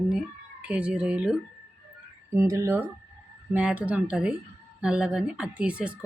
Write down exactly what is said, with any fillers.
KG రొయ్యలు ఇందులో మేతది ఉంటుంది నల్లగాని అది తీసేసుకో